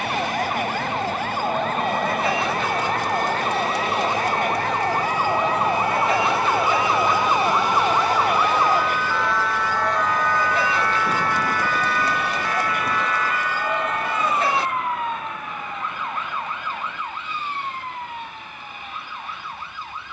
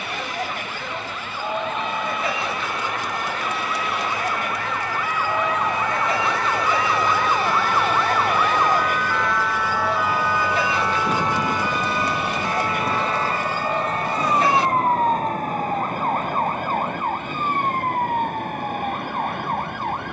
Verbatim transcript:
(no speech)